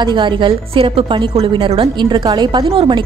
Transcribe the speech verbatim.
அதிகாரிகள் சிறப்பு பணிக்குழுவினருடன் இன்று காலை பதினோரு மணிக்கு